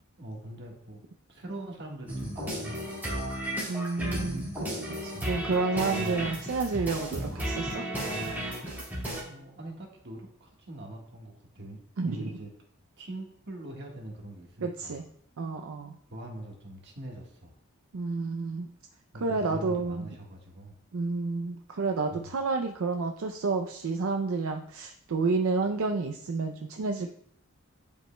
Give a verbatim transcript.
어 근데 뭐 새로운 사람들도 있고. 음, 지금 그런 사람들이랑 친해지려고 노력했었어? 어, 아니 딱히 노력하진 않았던 것 같아요. 혹시 이제 팀플로 해야 되는 그런 게 있으니까. 그치. 어, 어. 그거 하면서 좀 친해졌어. 음, 그래 나도. 많으셔가지고. 음, 그래 나도 차라리 그런 어쩔 수 없이 사람들이랑 놓이는 환경이 있으면 좀 친해질